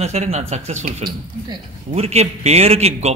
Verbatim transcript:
సరే నా successful film ఊరికే పేరుకి గొప్ప